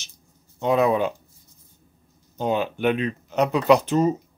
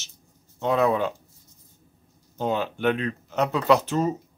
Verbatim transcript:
Voilà, voilà. Voilà, la lupe un peu partout.